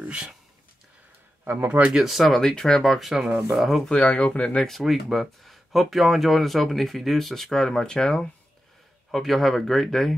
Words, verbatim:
I'm gonna probably get some Elite Trend box, some of them, but hopefully I can open it next week. But hope y'all enjoyed this opening. If you do, subscribe to my channel. Hope y'all have a great day.